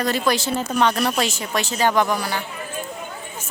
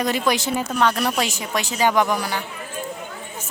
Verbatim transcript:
घरी पैसे नाही तर मागणं पैसे पैसे द्या बाबा म्हणा.